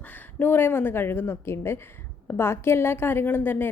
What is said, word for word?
നൂറേം വന്ന് കഴുകുന്നൊക്കെ ഉണ്ട്. ബാക്കി എല്ലാ കാര്യങ്ങളും തന്നെ